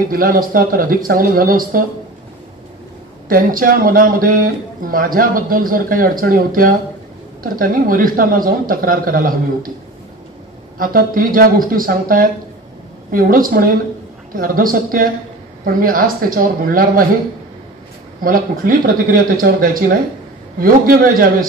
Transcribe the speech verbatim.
दिला नसता तर अधिक चांगलं झालं असतं। त्यांच्या मनामध्ये माझ्याबद्दल जर काही अडचणी होत्या तर त्यांनी वरिष्ठांना जाऊन तक्रार करायला हवी होती। आता ते ज्या गोष्टी सांगतायत मी एवढंच म्हणेन ते अर्धसत्य आहे, पण मी आज त्याच्यावर बोलणार नाही। मला कुठलीही प्रतिक्रिया त्याच्यावर द्यायची नाही। योग्य वेळ ज्यावेळेस